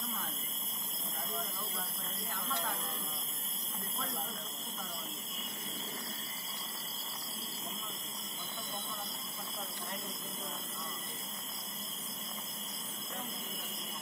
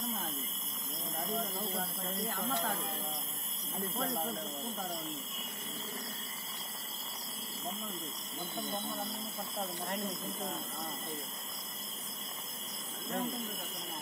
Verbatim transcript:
మొత్తం బొమ్మలన్నీ